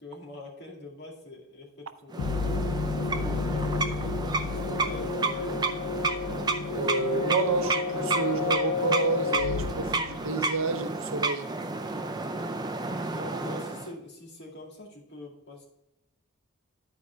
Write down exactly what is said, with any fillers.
que Marrakech de base c'est, elle est faite pour. Euh, non, non, je suis plus sur le repose et je profite du paysage et du soleil. Si c'est, si c'est comme ça, tu peux passer.